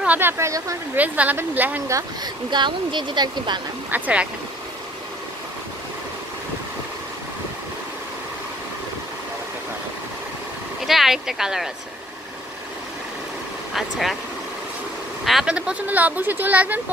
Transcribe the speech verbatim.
হবে আপনারা যখন একটা ড্রেস বানাবেন, লেহেঙ্গা, গাউন, যে যেটা আর কি বানান। আচ্ছা রাখেন। এটা আরেকটা কালার আছে। আচ্ছা রাখেন। আর আপনাদের পছন্দ হলে অবশ্যই চলে আসবেন।